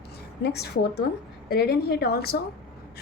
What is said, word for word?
Next, fourth one, red in heat also